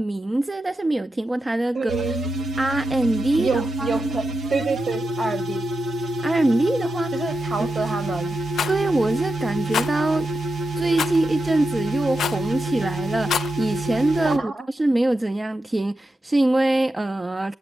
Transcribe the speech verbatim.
名字，但是没有听过他的歌。R and B 有有可对对对 R and B。R and B 的话，就是陶喆他们。对，我是感觉到最近一阵子又红起来了。以前的我倒是没有怎样听，是因为呃